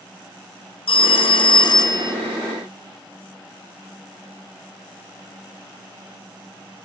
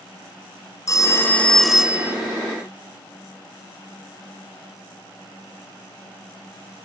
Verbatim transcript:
(no speech)